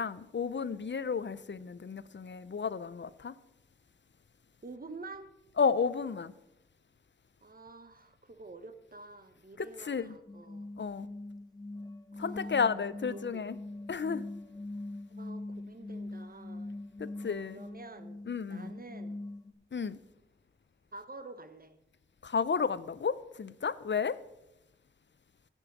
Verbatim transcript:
오 분 미래로 갈 수 있는 능력 중에 뭐가 더 나은 것 같아? 오 분만? 어, 오 분만. 아, 그거 어렵다. 그치? 어. 어. 선택해야 돼, 둘 중에. 아, 고민된다. 그치? 그러면 음. 나는 음. 과거로 갈래. 과거로 간다고? 진짜? 왜?